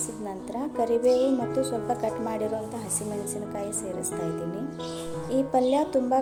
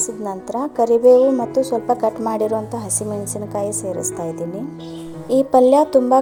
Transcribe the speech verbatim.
ನಂತರ ಕರಿಬೇವು ಮತ್ತು ಸ್ವಲ್ಪ ಕಟ್ ಮಾಡಿರುವಂಥ ಹಸಿಮೆಣಸಿನಕಾಯಿ ಸೇರಿಸ್ತಾ ಇದ್ದೀನಿ. ಈ ಪಲ್ಯ ತುಂಬ